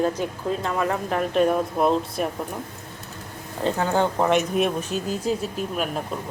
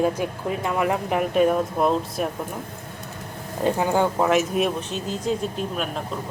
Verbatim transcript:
Check করি নামালাম ডালটা, এরকম ধোয়া উঠছে এখনও। আর এখানে তাও কড়াই ধুয়ে বসিয়ে দিয়েছি, যে ডিম রান্না করবো।